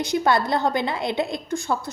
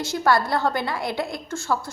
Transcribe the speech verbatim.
বেশি পাতলা হবে না, এটা একটু শক্ত